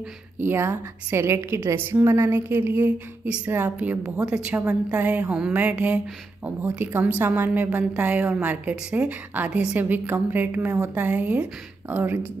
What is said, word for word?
या सैलेड की ड्रेसिंग बनाने के लिए। इस तरह आप ये बहुत अच्छा बनता है, होममेड है और बहुत ही कम सामान में बनता है और मार्केट से आधे से भी कम रेट में होता है ये। और